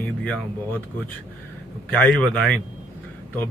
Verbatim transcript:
दिया बहुत कुछ, क्या ही बताएं। तो